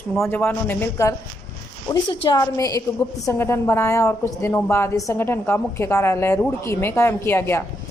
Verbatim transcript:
नौजवानों ने मिलकर उन्नीस सौ चार में एक गुप्त संगठन बनाया और कुछ दिनों बाद इस संगठन का मुख्य कार्यालय रुड़की में कायम किया गया।